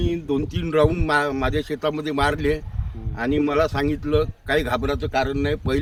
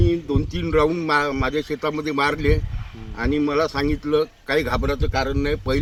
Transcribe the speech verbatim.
मी दोन तीन राऊंड मा माझ्या शेतामध्ये मारले आणि मला सांगितलं काही घाबरायचं कारण नाही.